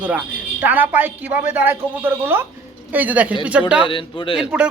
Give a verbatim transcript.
টানা পায়ে কিভাবে দাঁড়ায় কবুতরগুলো, এই যে দেখেন পিছনটা ইনপুটের